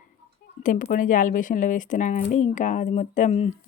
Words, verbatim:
తెంపుకొని జాలి బేషన్లో వేస్తున్నానండి. ఇంకా అది మొత్తం